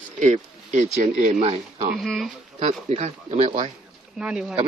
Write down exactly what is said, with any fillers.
越越煎越卖哈。嗯哼。它你看有没有歪？哪里歪？